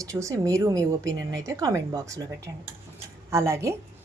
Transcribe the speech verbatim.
చూసి మీరు మీ ఒపీనియన్ అయితే కామెంట్ బాక్స్లో పెట్టండి. అలాగే